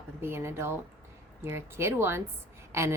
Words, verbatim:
of being an adult. You're a kid once, and